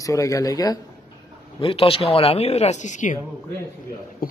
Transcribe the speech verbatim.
So'raganlarga, bu Toshkent olami, rasistskiy.